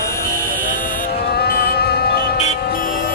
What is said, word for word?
(no speech)